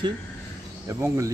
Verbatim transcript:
এবং